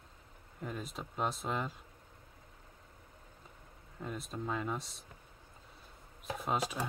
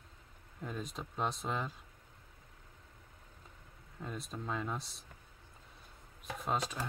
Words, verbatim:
Here is the plus wire, here is the minus. So first I